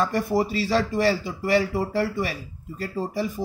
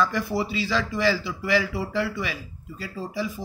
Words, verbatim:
यहाँ पे four three ज़ा ट्वेल्व, तो ट्वेल्व टोटल ट्वेल्व, क्योंकि टोटल